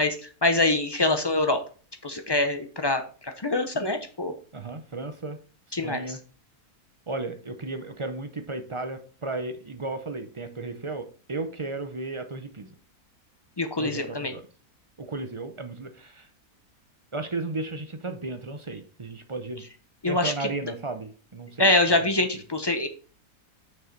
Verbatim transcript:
Mas, mas aí, em relação à Europa, tipo, você quer ir pra, pra França, né? Tipo... Aham, uhum, França. Que mais? Olha, eu, queria, eu quero muito ir pra Itália, pra, igual eu falei, tem a Torre Eiffel, eu quero ver a Torre de Pisa. E o Coliseu também. O Coliseu é muito legal. Eu acho que eles não deixam a gente entrar dentro, não sei. A gente pode ir eu acho na que... arena, sabe? Eu não sei. É, eu já vi gente, tipo, você...